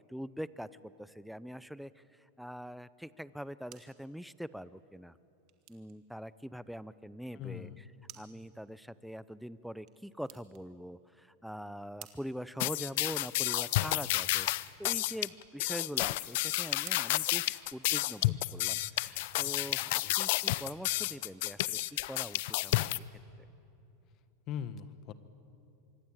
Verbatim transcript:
একটু উদ্বেগ কাজ করতেছে যে আমি আসলে আ ঠিকঠাকভাবে তাদের সাথে মিশতে পারবো কিনা? উম তারা কিভাবে আমাকে নেবে? হুম, আমি তাদের সাথে এতদিন পরে কি কথা বলবো? আ পরিবারসহ যাবো না পরিবার ছাড়া যাবো? তো এই যে বিষয়গুলো আছে এটা নিয়ে আমি আমি বেশ উদ্বিগ্ন বোধ করলাম। তো আপনি কি পরামর্শ দিবেন যে আসলে কি করা উচিত আমার এক্ষেত্রে? হুম।